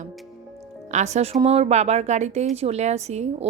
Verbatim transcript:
আসার সময় ওর বাবার গাড়িতেই চলে আসি। ও